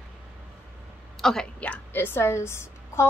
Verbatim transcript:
Okay, yeah, it says quality